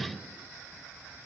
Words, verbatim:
(no speech)